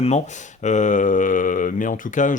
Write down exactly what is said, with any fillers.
Euh, mais en tout cas,